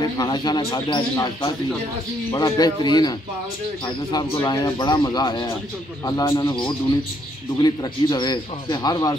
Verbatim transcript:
खाना शाना खादा है, नाश्ता सी बड़ा बेहतरीन खाजा साहब को आए हैं, बड़ा मज़ा आया है। अल्लाह इन्होंने होर दुगनी दुगनी तरक्की देवे ते हर बार